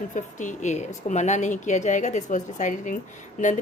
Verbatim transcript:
Fifty ए, इसको मना नहीं किया जाएगा। This was decided in Nand